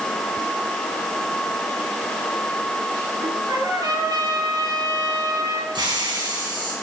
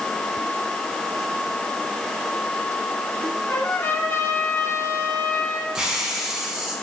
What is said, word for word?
(no speech)